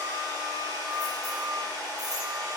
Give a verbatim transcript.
(no speech)